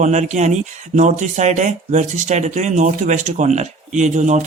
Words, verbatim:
corner की, यानी north east side है वर्सेस साइड है तो ये नॉर्थ वेस्ट कॉर्नर, ये जो नॉर्थ